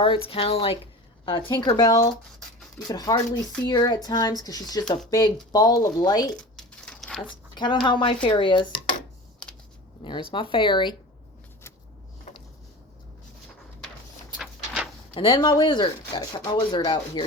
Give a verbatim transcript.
It's kind of like uh, Tinkerbell. You can hardly see her at times because she's just a big ball of light. That's kind of how my fairy is. There's my fairy. And then my wizard. Gotta cut my wizard out here.